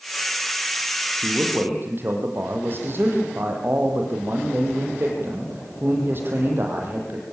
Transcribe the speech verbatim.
He would wait until the bar was deserted by all but the one laboring victim whom his trained eye had picked